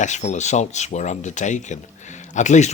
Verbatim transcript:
successful assaults were undertaken. At least